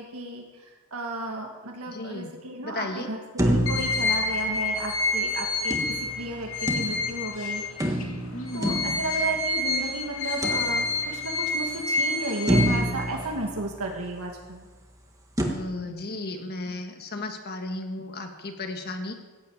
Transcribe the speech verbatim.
कि अ, मतलब जी, जैसे कि यू नो आपके बताइए। घर से कोई चला गया है, आपसे आपके किसी प्रिय व्यक्ति की मृत्यु हो गई, तो हुँ, ऐसा लग रहा है कि ज़िंदगी मतलब अ, कुछ ना कुछ मुझसे छीन रही है, मैं ऐसा ऐसा महसूस कर रही हूँ आजकल। अ, जी, मैं समझ पा रही हूँ आपकी परेशानी।